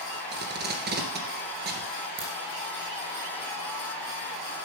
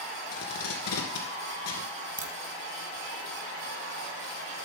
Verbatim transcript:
(no speech)